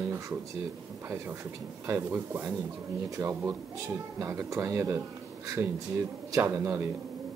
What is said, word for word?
用手机拍小视频，他也不会管你，就是你只要不去拿个专业的摄影机架在那里